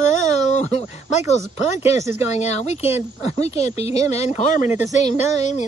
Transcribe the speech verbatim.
Oh, Michael's podcast is going out. We can't, we can't beat him and Carmen at the same time.